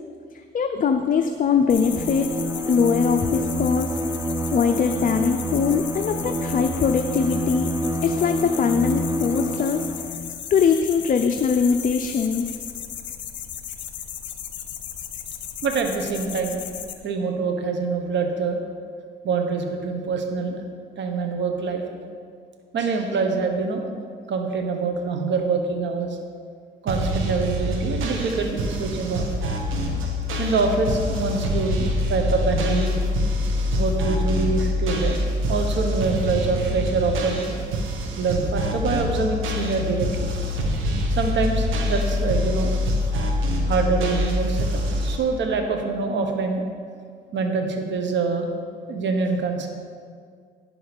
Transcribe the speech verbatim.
Even companies found benefits, lower office costs, wider talent pool, and often high productivity. It's like the pandemic forced us to rethink traditional limitations. But at the same time, remote work has you know blurred the boundaries between personal time and work life. Many employees have you know complained about longer working hours, constant availability, and difficulty switching off. In the office, once you pack up and leave, go through duties period. Also, new employees or fresher often learn faster by observing senior directly. Sometimes that's uh, you know harder in remote setup. So the lack of you know offline mentorship is a genuine concern.